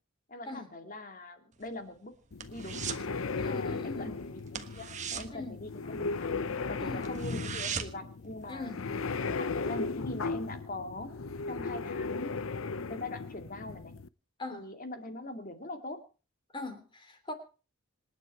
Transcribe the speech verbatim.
Em vẫn cảm thấy là đây là một bước đi đúng. Em cần em cần phải đi cái con đường này, nó không như những gì em kỳ vọng, nhưng mà là những gì mà em đã có trong hai tháng cái giai đoạn chuyển giao này này, thì em vẫn thấy nó là một điểm rất là tốt. Ờ, không